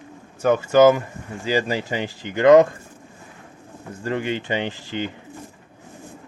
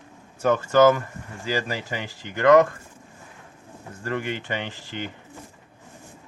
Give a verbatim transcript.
co chcą. Z jednej części groch, z drugiej części